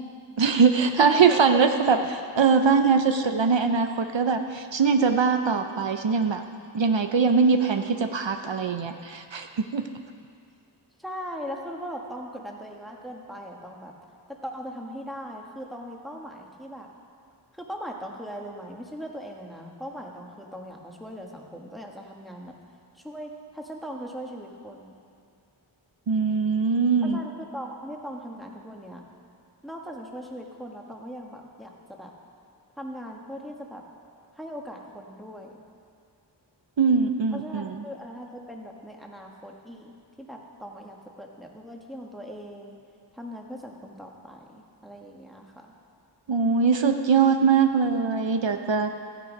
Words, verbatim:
ถ้าให้ฟังก็คือแบบ เออ บ้างานสุด ๆ แล้วในอนาคตก็แบบ ฉันยังจะบ้าต่อไป ฉันยังแบบ ยังไงก็ยังไม่มี แพลน ที่จะพัก อะไรอย่างเงี้ย ใช่ แล้วคือถ้าแบบต้องกดดันตัวเองมากเกินไปอะ ต้องแบบ แต่ตองจะทำให้ได้ คือตองมีเป้าหมายที่แบบ คือเป้าหมายตองคืออะไรรู้ไหม? ไม่ใช่เพื่อตัวเองเลยนะ เป้าหมายตองคือตองอยากจะช่วยเหลือสังคม ตองอยากจะทำงานแบบช่วย passion ตองคือช่วยชีวิตคน อืเพราะฉะนั้นม คือตอง ที่ตองทำงานทุกวันเนี้ย นอกจากจะช่วยชีวิตคนแล้ว ตองก็ยังแบบอยากจะแบบทำงานเพื่อที่จะแบบให้โอกาสคนด้วย อืเพราะฉะนั้นม ๆ ๆ คืออันนั้นอาจจะเป็นแบบในอนาคตอีก ที่แบบตองอะอยากจะเปิดแบบมูลนิธิของตัวเอง ทำงานเพื่อสังคมต่อไป อะไรอย่างเงี้ยค่ะ โอ๊ย สุดยอดมากเลย เดี๋ยวจะ